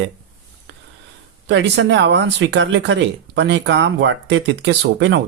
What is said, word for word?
तो एडिसनने आवाहन स्वीकारले खरे, पण हे काम वाटते तितके सोपे नव्हते.